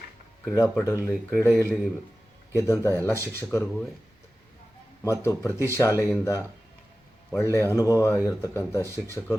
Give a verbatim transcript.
ಕ್ರೀಡಾಪಟುಗಳಲ್ಲಿ ಕ್ರೀಡೆಯಲ್ಲಿ ಗೆದ್ದಂಥ ಎಲ್ಲ ಶಿಕ್ಷಕರಿಗೂ ಮತ್ತು ಪ್ರತಿ ಶಾಲೆಯಿಂದ ಒಳ್ಳೆಯ ಅನುಭವ ಇರತಕ್ಕಂಥ ಶಿಕ್ಷಕರು